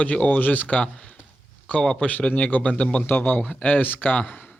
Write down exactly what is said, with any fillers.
Chodzi o łożyska koła pośredniego, będę montował E S K